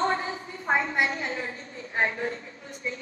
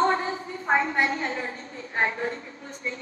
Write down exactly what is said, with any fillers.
Nowadays we find many elderly elderly people staying